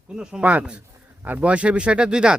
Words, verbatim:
কোনো সমস্যা নাই। আর বয়সের বিষয়টা দুই দাঁত